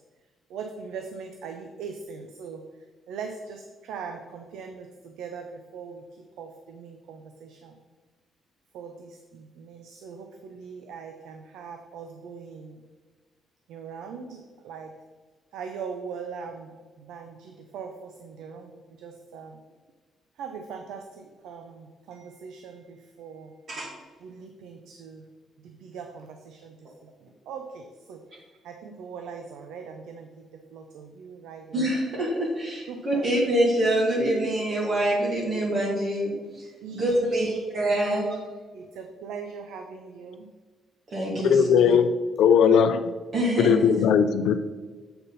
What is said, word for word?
What investment are you acing? So let's just try and compare notes together before we kick off the main conversation for this evening. So hopefully I can have us going around like Ayo Wola Banji, the four of us in the room, just um, have a fantastic um, conversation before we leap into the bigger conversation this evening. Okay, so I think Owola is all right. I'm gonna give the floor to you right away. Good evening, Sean. Good evening, A Y. Good evening, Banji. Good to be here. It's a pleasure having you. Thank Good you. evening, Owala. Good evening, guys.